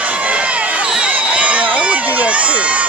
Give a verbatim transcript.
Yeah, I would do that too.